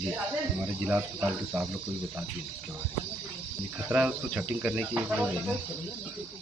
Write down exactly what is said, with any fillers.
जी हमारे जिला अस्पताल के साहब लोग को भी बता दिए इसके बारे में। खतरा है उसको छटिंग करने की।